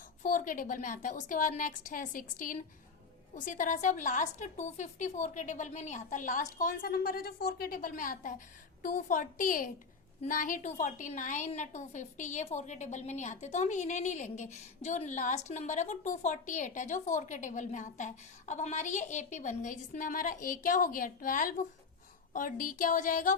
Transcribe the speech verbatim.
Four के table में आता है। उसके बाद नेक्स्ट है सिक्सटीन। उसी तरह से अब लास्ट टू फिफ्टी फोर के टेबल में नहीं आता। लास्ट कौन सा नंबर है जो फोर के टेबल में आता है? To forty eight. ना ही टू फोर्टी नाइन ना टू फिफ्टी, ये फोर के टेबल में नहीं आते, तो हम इन्हें नहीं लेंगे। जो लास्ट नंबर है वो टू फोर्टी एट है जो फोर के टेबल में आता है। अब हमारी ये एपी बन गई जिसमें हमारा ए क्या हो गया ट्वेल्व और डी क्या हो जाएगा